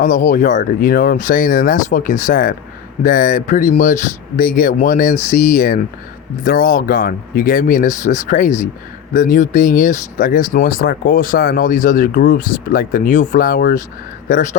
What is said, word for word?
on the whole yard. You know what I'm saying? And that's fucking sad. That pretty much they get one N C and they're all gone. You get me? And it's it's crazy. The new thing is, I guess, Nuestra Cosa and all these other groups, like the New Flowers, that are starting